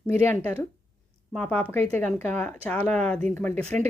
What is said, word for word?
మీరే అంటారు. మా పాపకైతే కనుక చాలా దీనికి మన డిఫరెంట్